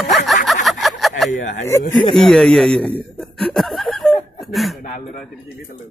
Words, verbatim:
Iya, iya, iya, iya.